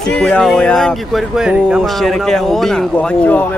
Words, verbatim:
siku yao ya kusherehekea ubingwa huu